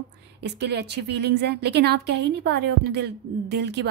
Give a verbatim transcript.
इसके लिए अच्छी फीलिंग्स हैं, लेकिन आप कह ही नहीं पा रहे हो अपने दिल दिल की बात।